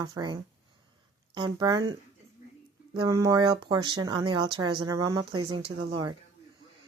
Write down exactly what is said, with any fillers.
offering, and burn the memorial portion on the altar as an aroma pleasing to the Lord.